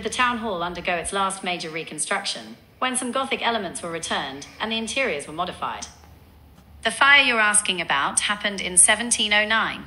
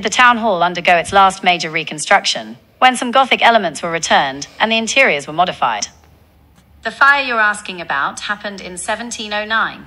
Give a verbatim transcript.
the town hall undergo its last major reconstruction, when some Gothic elements were returned and the interiors were modified. The fire you're asking about happened in seventeen oh nine.